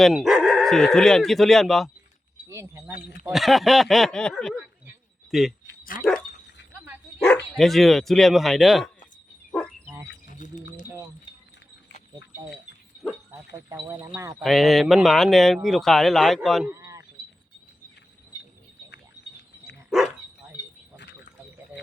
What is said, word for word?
เงินซื้อทุเรียนกินทุเรียนบ่กินให้มันติเดี๋ยวซื้อทุเรียนมาให้เด้อดีๆนี่แห้งเก็บเตอแล้วก็จะไว้ละมาไปมันหมานแน่มีลูกค้าหลายๆก่อน